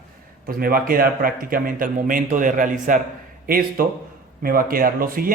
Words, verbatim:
pues me va a quedar prácticamente al momento de realizar esto, me va a quedar lo siguiente.